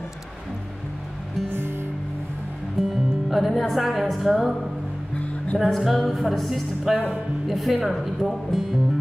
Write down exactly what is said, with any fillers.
Og den her sang, jeg har skrevet, den er skrevet fra det sidste brev, jeg finder i bogen.